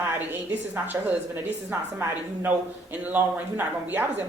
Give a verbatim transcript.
somebody, and this is not your husband, or this is not somebody you know in the long run you're not going to be. I was in